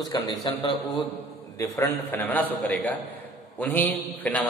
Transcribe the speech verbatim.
उस कंडीशन पर वो डिफरेंट फिनोमेना शो करेगा। उन्हीं फिनोमेना